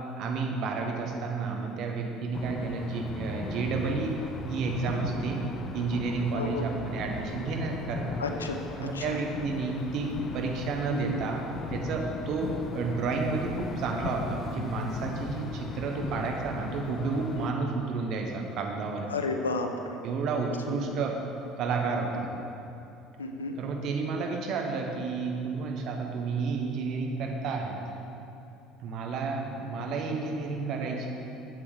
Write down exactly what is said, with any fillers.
आम्ही बारावीत असताना मग त्या व्यक्तीने काय केलं जे अ, जे-डबल-ई ही एक्झाम असते इंजिनिअरिंग कॉलेजमध्ये ॲडमिशन घेण्याकरता. अच्छा, मग त्या अच्छा. व्यक्तीने ती परीक्षा न देता त्याचं तो अ, ड्रॉइंगमध्ये खूप चांगला होता. की माणसाची जी चित्र तो काढायचा ना, तो हुबेहूब माणूस उतरून द्यायचा कागदावरती. अरे बापरे! एवढा उत्कृष्ट कलाकार होता. हं, तर हं. मग त्यानी मला विचारलं, की "गुणवंश आता तुम्हीही इंजिनिअरिंग करता आहेत. मला मलाही इंजिनिअरिंग करायची आहे."